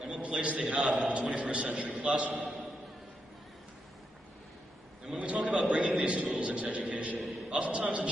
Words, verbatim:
and what place they have in the twenty-first century classroom. And when we talk about bringing these tools into education, oftentimes